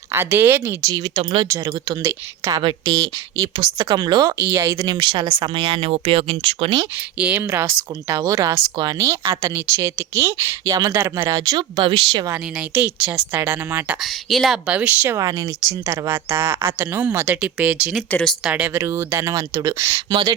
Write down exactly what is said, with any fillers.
అదే నీ జీవితంలో జరుగుతుంది. కాబట్టి ఈ పుస్తకంలో ఈ ఐదు నిమిషాల సమయాన్ని ఉపయోగించుకొని ఏం రాసుకుంటావో రాసుకో అని అతని చేతికి యమధర్మరాజు భవిష్యవాణిని అయితే ఇచ్చేస్తాడనమాట. ఇలా భవిష్యవాణిని ఇచ్చిన తర్వాత అతను మొదటి పేజీని తెరుస్తాడు. ఎవరు? ధనవంతుడు. మొదటి